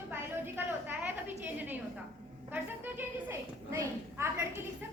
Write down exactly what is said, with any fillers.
Biological होता है, कभी चेंज नहीं होता। कर सकते हो चेंज इसे? नहीं। आप लड़की लिख सकते